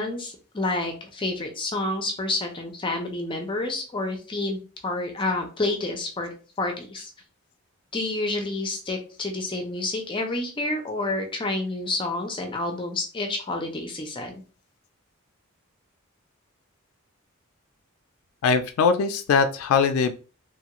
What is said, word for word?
Like favorite songs for certain family members or themed part uh, playlists for parties. Do you usually stick to the same music every year or try new songs and albums each holiday season? I've noticed that holiday